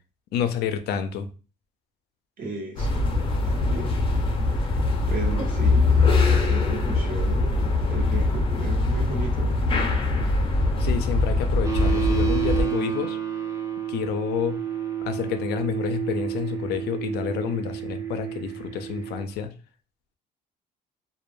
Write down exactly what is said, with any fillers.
no salir tanto. Eso, eso. Pero así, en conclusión, el tiempo es muy bonito. Sí, siempre hay que aprovecharlo. Si yo algún día tengo hijos, quiero hacer que tenga las mejores experiencias en su colegio y darle recomendaciones para que disfrute su infancia